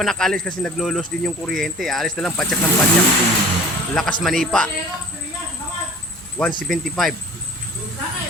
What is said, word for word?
Nakalis kasi naglolos din yung kuryente. Alis na lang patsak ng patsak. Lakas manipa. one seventy-five.